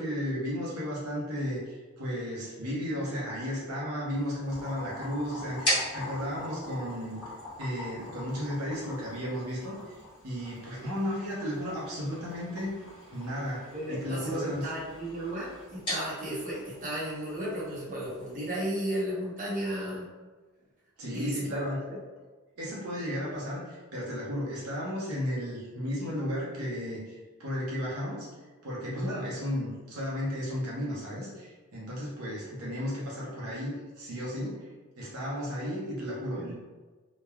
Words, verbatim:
que vimos fue bastante, pues, vívido, o sea, ahí estaba, vimos cómo estaba la cruz, o sea, recordábamos con, eh, con muchos detalles lo que habíamos visto y pues no, no había, te lo juro, absolutamente nada. Y te lo Entonces, juro, o cuando sea, estaba en el mismo lugar, estaba, eh, fue, estaba en el mismo lugar, pero entonces puedo acudir ahí en la montaña y sí, sí, visitar claro. bastante. Eso puede llegar a pasar, pero te lo juro, estábamos en el mismo lugar que por el que bajamos, porque pues bueno, es un, solamente es un camino, ¿sabes? Entonces pues teníamos que pasar por ahí, sí o sí. Estábamos ahí y te lo juro,